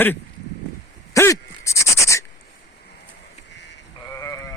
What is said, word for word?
Hadi. Hadi.